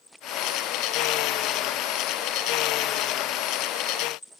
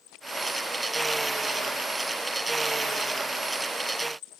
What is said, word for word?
(no speech)